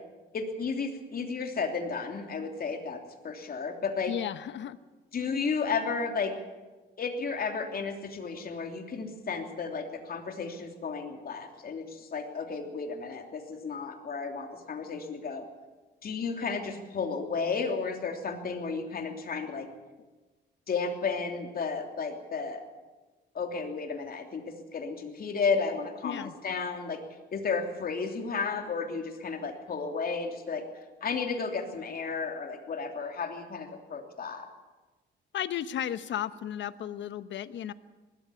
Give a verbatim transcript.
it's easy easier said than done, I would say, that's for sure, but, like, Yeah. do you ever, like if you're ever in a situation where you can sense that, like, the conversation is going left and it's just like, "Okay, wait a minute, this is not where I want this conversation to go." Do you kinda just pull away, or is there something where you kind of trying to, like, dampen the like, the, "Okay, wait a minute, I think this is getting too heated, I wanna calm Yeah. this down." Like, is there a phrase you have, or do you just kind of, like, pull away and just be like, "I need to go get some air," or, like, whatever? How do you kind of approach that? I do try to soften it up a little bit, you know